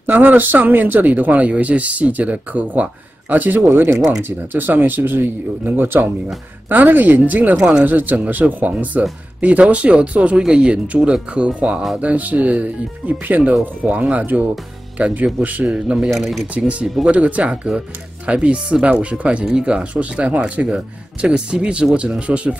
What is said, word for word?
那它的上面这里的话呢，有一些细节的刻画啊，其实我有点忘记了，这上面是不是有能够照明啊？那它这个眼睛的话呢，是整个是黄色，里头是有做出一个眼珠的刻画啊，但是一一片的黄啊，就感觉不是那么样的一个精细。不过这个价格台币四百五十块钱一个啊，说实在话，这个这个 C P 值我只能说是